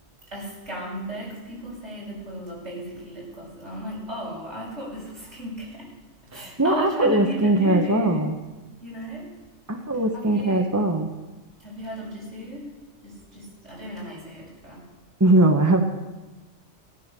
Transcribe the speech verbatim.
a scam there, because people say lip oils are basically lip gloss, and I'm like, oh, I thought this was skincare. No, I thought it was skincare as well. You know? I thought it was skincare as well. Have you heard of Jisoo? Just, just, I don't know how you say it. But... No, I haven't.